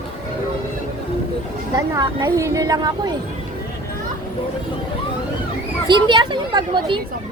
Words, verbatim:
Na, nahilo lang ako eh. Cindy, asan yung bag mo, Di?